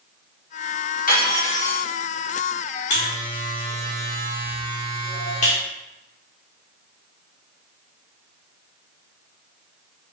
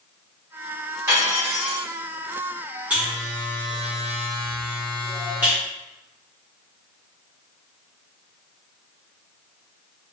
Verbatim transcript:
(no speech)